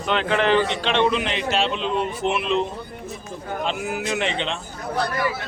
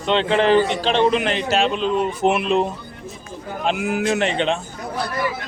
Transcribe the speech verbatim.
So ఇక్కడ ఇక్కడ కూడా ఉన్నాయి ట్యాబులు, ఫోన్లు అన్నీ ఉన్నాయి ఇక్కడ.